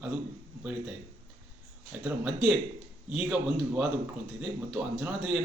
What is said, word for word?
ಅದು ಬೆಳೀತಾ ಇದೆ. ಅದರ ಮಧ್ಯೆ ಈಗ ಒಂದು ವಿವಾದ ಉಟ್ಕೊಳ್ತಿದೆ ಮತ್ತು ಅಂಜನಾದ್ರಿ